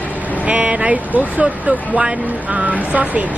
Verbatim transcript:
And I also took one um, sausage.